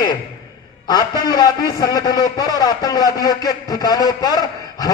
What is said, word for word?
आतंकवादी संगठनों पर और आतंकवादियों के ठिकानों पर